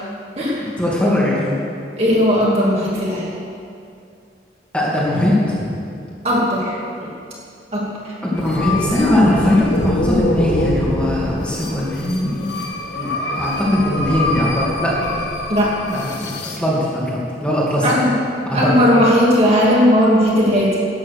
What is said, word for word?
كنت بتفرج أكيد. ايه هو اكبر محيط في العالم؟ أقدم محيط؟ اكبر اكبر أكبر محيط، بس أنا ما أعرف المحيطات الدولية يعني. هو بس هو أعتقد الهندي، أعتقد لا لا لا أطلنطي، أطلنطي اللي هو الأطلسي. أكبر محيط في العالم هو المحيط الهادي.